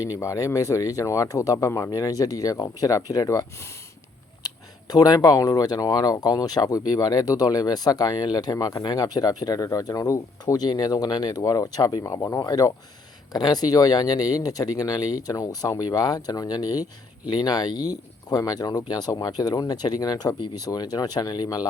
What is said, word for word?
နေပါတယ်မိတ်ဆွေတွေကျွန်တော်ကထိုးသားဘက်မှာအများနဲ့ရက်တည်တဲ့ကောင်ဖြစ်တာဖြစ်တဲ့အတွက်ထိုးတိုင်းပေါအောင်လို့တော့ကျွန်တော်ကတော့အကောင်းဆုံးရှာဖွေပေးပါတယ်တိုးတော်လည်းပဲစက်ကိုင်းရဲ့လက်ထဲမှာခဏန်းကဖြစ်တာဖြစ်တဲ့အတွက်တော့ကျွန်တော်တို့ထိုးခြင်းအနည်းဆုံးခဏန်းနဲ့သူကတော့ချပေးမှာပေါ့နော်အဲ့တော့ခဏန်းစီကျော်ရာညနေနှစ်ချက်ဒီခဏန်းလေးကျွန်တော်စောင့်ပေးပါကျွန်တော်ညနေ၄နာရီခွဲမှာကျွန်တော်တို့ပြန်ဆောင်မှာဖြစ်တယ်လို့နှစ်ချက်ဒီခဏန်းထွက်ပြီးပြီဆိုရင်ကျွန်တော် channel လေးမှာ